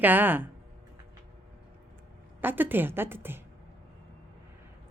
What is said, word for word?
가 따뜻해요. 따뜻해.